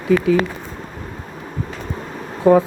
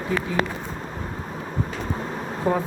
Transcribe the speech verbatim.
T T cos